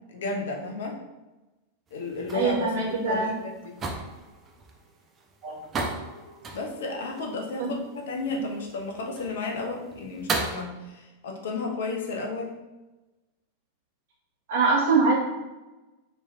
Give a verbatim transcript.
جامدة فاهمة؟ ال اللي هو أيوه فاهماكِ الموسيقى كل فعلًا. الحاجات دي. بس هاخد أصل هاخد طب حاجة تانية، طب مش طب ما أخلّص اللي معايا الأول، يعني مش لمّا أتقنها كويس الأول؟ أنا أصلًا عايزة